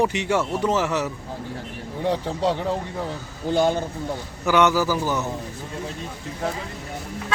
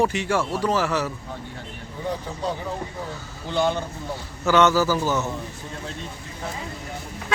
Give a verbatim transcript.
ਉਹ ਠੀਕ ਆ ਉਧਰੋਂ ਆਇਆ ਹੋਇਆ। ਹਾਂਜੀ ਹਾਂਜੀ ਉਹਦਾ ਚੰਬਾ ਖੜਾ ਉਹ ਕੀ ਨਾ ਉਹ ਲਾਲ ਰਤਨ ਦਾ ਰਾਤ ਰਤਨ ਦਾ ਉਹ। ਠੀਕ ਹੈ ਬਾਈ ਜੀ, ਠੀਕ ਠਾਕ।